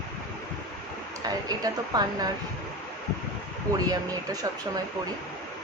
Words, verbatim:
আর এটা তো পান্নার পরি, আমি এটা সবসময় পরি।